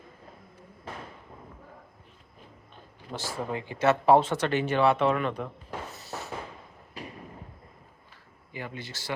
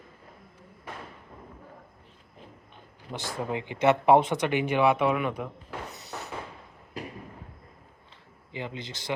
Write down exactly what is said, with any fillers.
मस्तपैकी. त्यात पावसाचं डेंजर वातावरण होतं. ही आपली जी